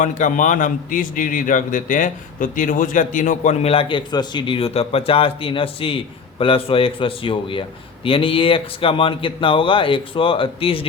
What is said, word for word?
कोण का मान हम तीस डिग्री रख देते हैं तो त्रिभुज का तीनों कोण मिला के एक सौ अस्सी डिग्री होता है। पचास तीन अस्सी प्लस सौ एक सौ अस्सी हो गया, यानी ये एक्स का मान कितना होगा एक सौ तीस